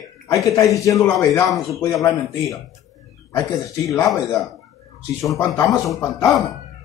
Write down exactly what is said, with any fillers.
Hay que estar diciendo la verdad, no se puede hablar mentira. Hay que decir la verdad. Si son fantasmas, son fantasmas.